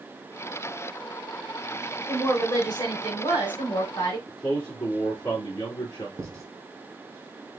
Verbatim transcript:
The more religious anything was, the more fighting. Close of the war found the younger John